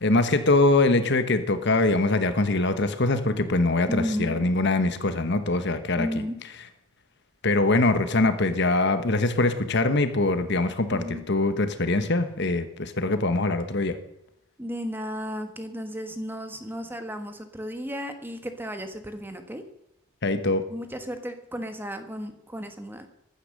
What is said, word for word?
Es más que todo el hecho de que toca, digamos, allá conseguir las otras cosas porque pues no voy a Mm, trastear ninguna de mis cosas, ¿no? Todo se va a quedar aquí. mm. Pero bueno, Roxana, pues ya gracias por escucharme y por, digamos, compartir tu, tu experiencia. Eh, pues espero que podamos hablar otro día. De nada, que entonces nos, nos hablamos otro día y que te vaya súper bien, ¿ok? Chaito. Mucha suerte con esa, con, con esa mudanza.